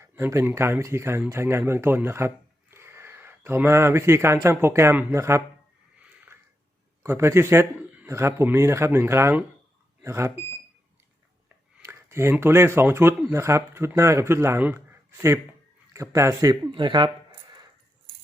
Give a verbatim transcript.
นั่นเป็นการวิธีการใช้งานเบื้องต้นนะครับต่อมาวิธีการตั้งโปรแกรมนะครับกดไปที่เซตนะครับปุ่มนี้นะครับหนึ่งครั้งนะครับจะเห็นตัวเลขสองชุดนะครับชุดหน้ากับชุดหลังสิบกับแปดสิบนะครับ